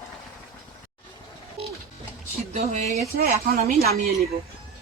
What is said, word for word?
সিদ্ধ হয়ে গেছে, এখন আমি নামিয়ে নিব।